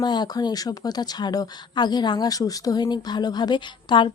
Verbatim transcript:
মা এখন এসব কথা ছাড়ো, আগে রাঙা সুস্থ হয়ে নিক ভালোভাবে, তার